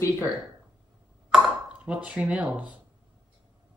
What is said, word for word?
Speaker. What's three mils?